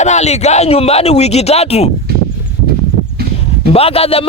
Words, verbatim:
alikaa nyumbani wiki tatu mpaka the